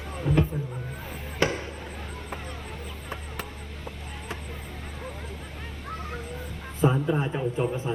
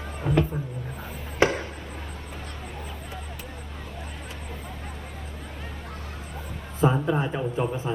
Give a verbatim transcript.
இது பண்ணுவேன்.ศาลตราจะเอาจอมกษัตริย์